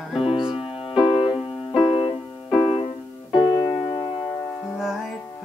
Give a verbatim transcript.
Light